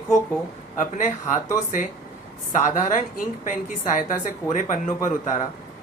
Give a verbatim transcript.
लेखों को अपने हाथों से साधारण इंक पेन की सहायता से कोरे पन्नों पर उतारा